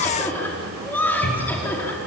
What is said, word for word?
(no speech)